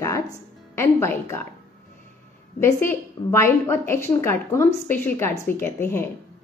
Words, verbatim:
Cards and wild card. वैसे wild और action card को हम स्पेशल कार्ड्स भी कहते हैं।